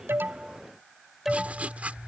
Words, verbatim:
(no speech)